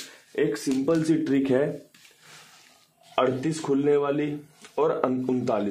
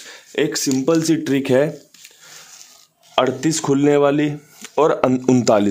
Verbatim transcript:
एक सिंपल सी ट्रिक है, अड़तीस खुलने वाली और उनतालीस,